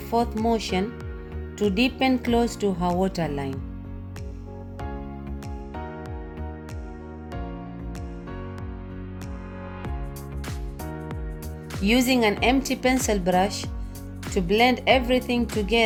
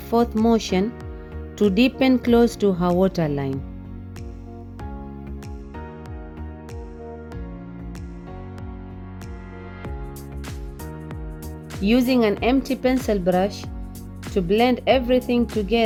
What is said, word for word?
fourth motion to deepen close to her waterline. Using an empty pencil brush to blend everything together.